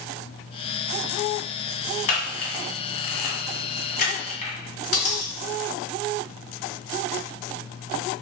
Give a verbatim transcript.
(no speech)